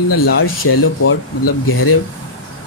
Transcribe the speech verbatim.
in a large shallow pot, मतलब गहरे